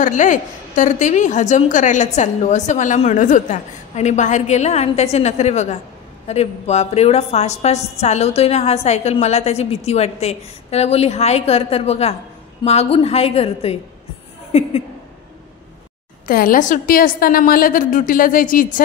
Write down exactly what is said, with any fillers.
भरले तर ते मी हजम करायला चाललो असं मला म्हणत होता आणि बाहेर गेला आणि त्याचे नखरे बघा. अरे बापरे, एवढा फास्ट फास्ट चालवतोय ना हा सायकल, मला त्याची भीती वाटते. त्याला बोली हाय कर तर बघा मागून हाय करतोय. त्याला सुट्टी असताना मला तर ड्युटीला जायची इच्छा